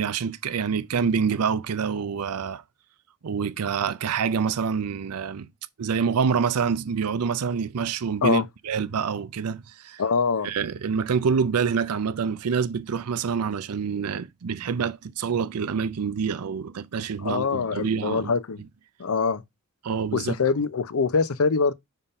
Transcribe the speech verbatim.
عشان تك يعني camping بقى وكده و وك كحاجة مثلًا زي مغامرة مثلًا بيقعدوا مثلًا يتمشوا بين آه. الجبال بقى وكده. آه. آآ المكان كله جبال هناك عامةً، في ناس بتروح مثلًا علشان بتحب بقى تتسلق الأماكن دي أو تكتشف بقى آه، اللي هو الطبيعة. الhiking آه، آه بالضبط. وسفاري وف وفيها سفاري برضه.